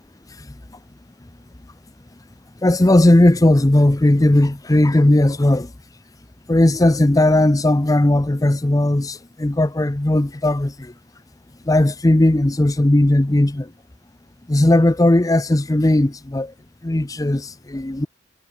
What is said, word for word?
Festivals and rituals evolve creativ- creatively as well. For instance, in Thailand, Songkran water festivals incorporate drone photography, live streaming, and social media engagement. The celebratory essence remains, but it reaches a